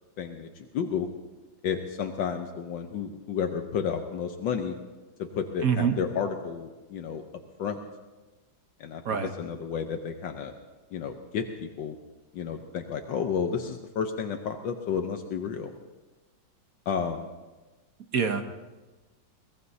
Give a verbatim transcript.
thing that you Google, it's sometimes the one who whoever put out the most money to put the have Mhm. their article, you know, up front. And I think Right. that's another way that they kinda, you know, get people, you know, to think like, "Oh, well, this is the first thing that popped up, so it must be real." Um Yeah.